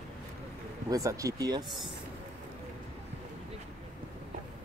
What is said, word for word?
Where's that G P S?